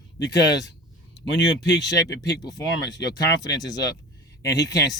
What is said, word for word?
Because when you're in peak shape and peak performance, your confidence is up, and he can't